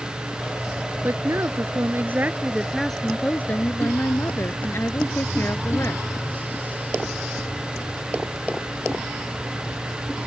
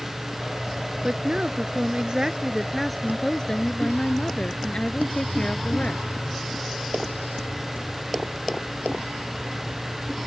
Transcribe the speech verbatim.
but now perform exactly the task imposed on you by my mother, and I will take care of the rest."